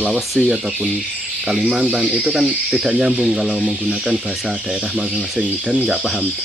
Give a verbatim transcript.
Sulawesi ataupun Kalimantan itu kan tidak nyambung kalau menggunakan bahasa daerah masing-masing dan nggak paham.